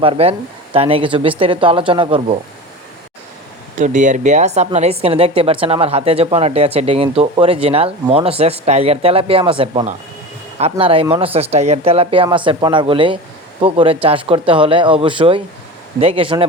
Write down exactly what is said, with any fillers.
পারবেন তা নিয়ে কিছু বিস্তারিত আলোচনা করব। তো ডিয়ার ভিউয়ার্স, আপনারা স্ক্রিনে দেখতে পাচ্ছেন আমার হাতে যে পোনাটি আছে এটি কিন্তু অরিজিনাল মনোসেক্স টাইগার তেলাপিয়া মাছের পোনা। আপনারা এই মনোসেক্স টাইগার তেলাপিয়া মাছের পোনাগুলি পুকুরে চাষ করতে হলে অবশ্যই দেখে শুনে